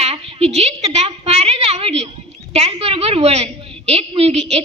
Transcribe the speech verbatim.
ही जीत कथा फारच आवडली. त्याचबरोबर वळण. एक मुलगी एक